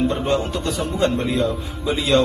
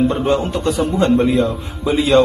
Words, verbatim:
Berdoa untuk kesembuhan beliau. Beliau